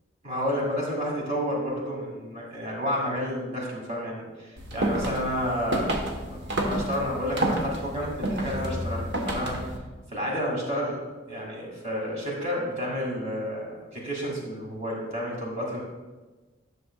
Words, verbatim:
ما هو لازم الواحد يطور برضه من مج- يعني هو مجال دخله، فاهم يعني. يعني مثلا انا لما اشتغل، انا بقول لك انا فتحت بروجرام من الحاجه اللي انا اشتغلت. انا في العادي انا بشتغل يعني في شركه بتعمل ابلكيشنز للموبايل، بتعمل تطبيقات